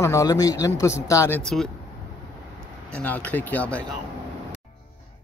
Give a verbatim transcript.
I don't know, let me let me put some thought into it and I'll click y'all back on.